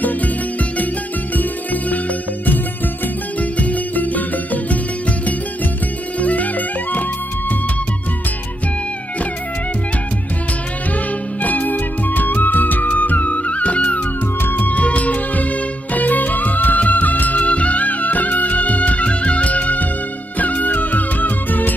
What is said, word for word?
(no speech)